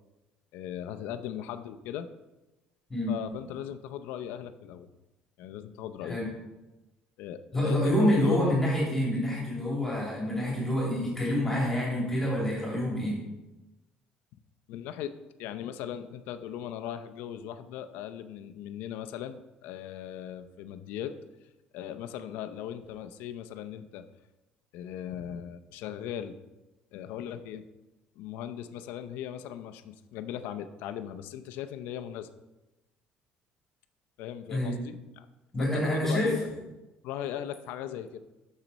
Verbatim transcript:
آه، هتتقدم لحد وكده. ف- امم. فانت لازم تاخد راي اهلك في الاول، يعني لازم تاخد رايهم. حلو. آه، رأيهم اللي هو من ناحية ايه؟ من ناحية اللي هو من ناحية اللي هو يتكلموا معاها يعني وكده، ولا ايه رأيهم ايه؟ من ناحيه يعني مثلا انت هتقول لهم انا رايح اتجوز واحده اقل من مننا مثلا آه، في ماديات. آه، مثلا لو انت سي مثلا ان انت آه، شغال، آه، هقول لك ايه، مهندس مثلا، هي مثلا مش مكمله تعم- تعليمها بس انت شايف ان هي مناسبه. فاهم فاهم ايوه. قصدي؟ ب- فانت انا انا هتاخد راي شايف. راي اهلك في حاجه زي كده.